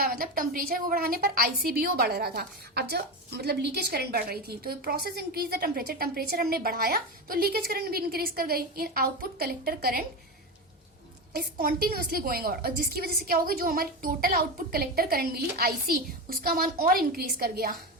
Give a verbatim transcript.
मतलब टेम्परेचर को बढ़ाने पर आईसीबीओ बढ़ रहा था। अब जब मतलब लीकेज करंट बढ़ रही थी तो process increase the temperature, temperature हमने बढ़ाया तो लीकेज करंट भी इंक्रीज कर गई। इन output collector current is continuously going on, और जिसकी वजह से क्या होगी, जो हमारी टोटल आउटपुट कलेक्टर करंट मिली आईसी, उसका मान और इंक्रीज कर गया।